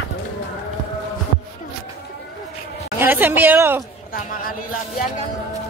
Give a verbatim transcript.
N S M P lo? Pertama kali latihan kan